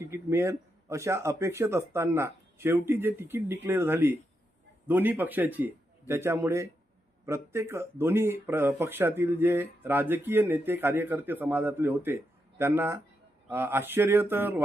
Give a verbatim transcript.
ticket मिळेल अशा अपेक्षित असताना शेवटी जे तिकीट डिक्लेअर झाली दोन्ही पक्षाची, त्याच्यामुळे प्रत्येक दोन्ही पक्षातील जे राजकीय नेते कार्यकर्ते समाजातले होते त्यांना आश्चर्य तर